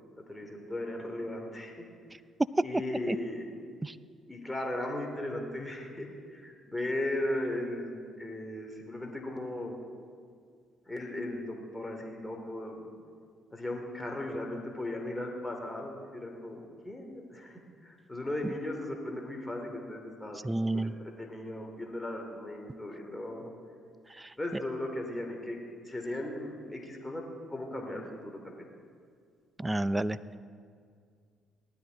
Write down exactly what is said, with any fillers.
Televisión era relevante. Y, y claro, era muy interesante ver el, eh, simplemente como el, el doctor así loco hacía un carro y realmente podían ir al pasado. Y era como, ¿qué? Pues uno de niño se sorprende muy fácil, entonces estaba así súper Sí, entretenido viendo el argumento, viendo pues eh, todo lo que hacían y que si hacían X cosa, cómo cambiar el futuro también. ándale.